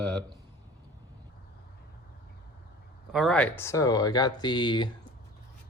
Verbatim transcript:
Uh, all right, so I got the